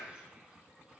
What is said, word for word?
(no speech)